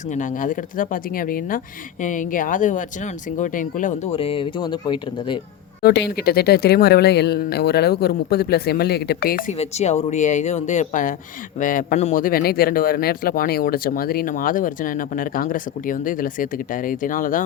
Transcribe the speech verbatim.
நாங்கள். அதுக்கடுத்து தான் பார்த்திங்க அப்படின்னா இங்கே ஆதவ அர்ச்சனா அண்ட் செங்கோட்டையனுக்குள்ளே வந்து ஒரு இது வந்து போயிட்டு இருந்தது. செங்கோட்டையன் கிட்டத்தட்ட திரைமறைவில் எல் ஓரளவுக்கு ஒரு முப்பது ப்ளஸ் எம்எல்ஏ கிட்ட பேசி வச்சு அவருடைய இதை வந்து ப பண்ணும்போது வெண்ணெய் திரண்டு வர நேரத்தில் பானையை உடைச்ச மாதிரி நம்ம ஆதவ அர்ச்சனா என்ன பண்ணார், காங்கிரஸை கூட்டியை வந்து இதில் சேர்த்துக்கிட்டாரு. இதனால தான்